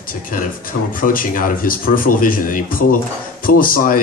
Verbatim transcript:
to kind of come approaching out of his peripheral vision, and he pull pull aside